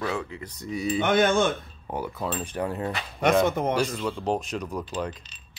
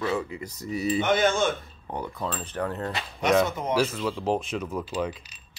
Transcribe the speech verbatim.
broke. You can see. Oh yeah, look. All the carnage down here. That's yeah, what the washer. This is what the bolt should have looked like.